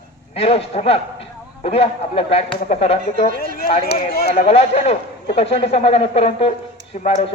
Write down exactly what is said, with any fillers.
नीरज धुमाक बघूया आपल्या बॅट म्हणून कसा रन घेतो आणि लगाला चेंडू तो चेंडू समाधान परंतु सीमारेषा